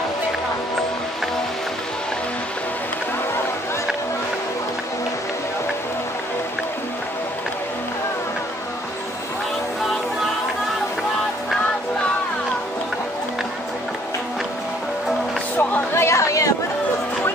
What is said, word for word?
爽啊呀！